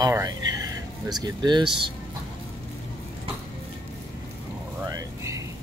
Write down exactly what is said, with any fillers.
All right, let's get this.